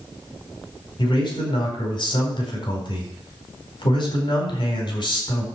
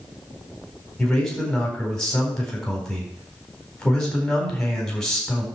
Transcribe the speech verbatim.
He raised the knocker with some difficulty, for his benumbed hands were stumped